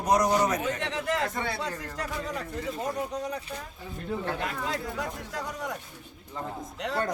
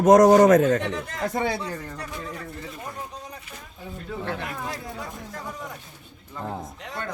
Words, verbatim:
বড় বড় বাইরে দেখেন